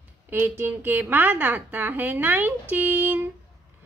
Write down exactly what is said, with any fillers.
Eighteen के बाद आता है नाइनटीन।